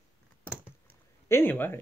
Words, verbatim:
Anyway.